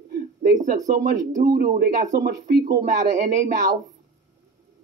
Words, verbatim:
They suck so much doo-doo. They got so much fecal matter in their mouth.